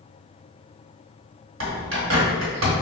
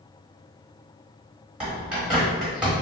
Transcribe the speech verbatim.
(no speech)